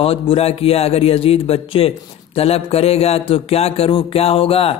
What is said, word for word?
बहुत बुरा किया। अगर यजीद बच्चे तलब करेगा तो क्या करूं, क्या होगा।